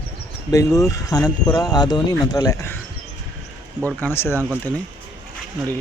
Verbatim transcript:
ಬೆಂಗಳೂರು, ಅನಂತಪುರ, ಆದೋನಿ, ಮಂತ್ರಾಲಯ board ಕಾಣಿಸ್ತಿದೆ ಅನ್ಕೊತೀನಿ ನೋಡಿ.